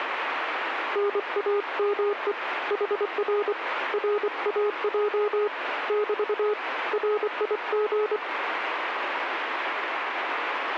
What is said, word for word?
(no speech)